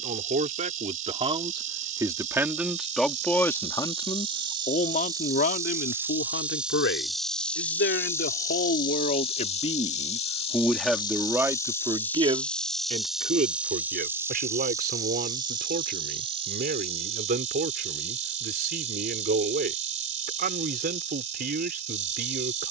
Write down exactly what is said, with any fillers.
on horseback with the hounds, his dependents, dog boys and huntsmen, all mounting round him in full hunting parade. Is there in the whole world a being who would have the right to forgive and could forgive? I should like someone to torture me, marry me and then torture me, deceive me and go away. Unresentful tears to dear